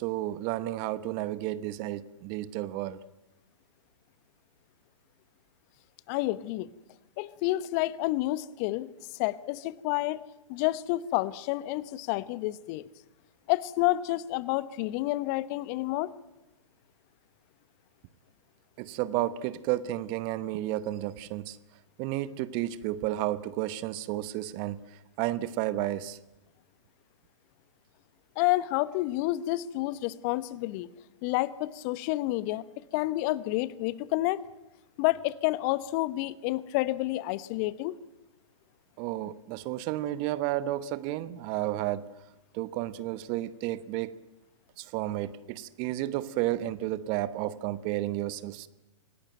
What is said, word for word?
So learning how to navigate this ag- digital world. I agree. It feels like a new skill set is required just to function in society these days. It's not just about reading and writing anymore. It's about critical thinking and media consumptions. We need to teach people how to question sources and identify bias. And how to use these tools responsibly. Like with social media, it can be a great way to connect, but it can also be incredibly isolating. Oh, the social media paradox again. I've had to continuously take breaks from it. It's easy to fall into the trap of comparing yourselves.